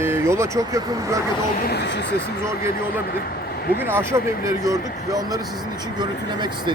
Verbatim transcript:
Ee, yola çok yakın bir bölgede olduğumuz için sesim zor geliyor olabilir. Bugün ahşap evleri gördük ve onları sizin için görüntülemek istedim.